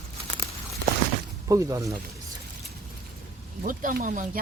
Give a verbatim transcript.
보기도 안 나버렸어요. 못 담으면